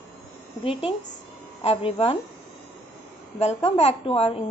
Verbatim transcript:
Greetings everyone. Welcome back to our